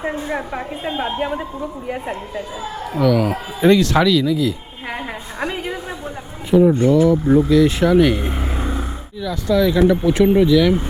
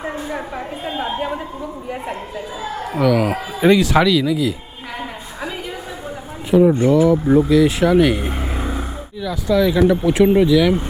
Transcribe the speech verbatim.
পাকিস্তান বাদ দিয়ে আমাদের পুরো কুরিয়ার সার্ভিস আছে। ও এটা কি শাড়ি নাকি? হ্যাঁ হ্যাঁ আমি এই জন্য বললাম। চলো ড্রপ লোকেশনে। রাস্তা এখানটা প্রচণ্ড জ্যাম।